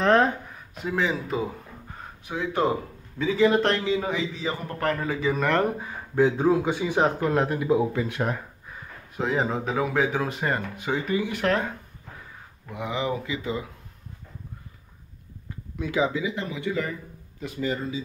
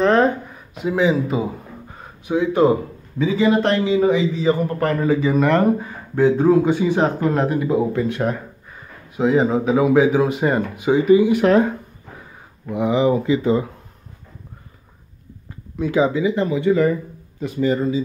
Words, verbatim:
sa semento. So ito, binigyan na tayo ngayon ng idea kung paano lagyan ng bedroom. Kasi yung sa actual natin, di ba, open siya. So ayan, oh, dalawang bedrooms na yan. So ito yung isa. Wow, ang cute, oh. May cabinet na modular. Tapos meron din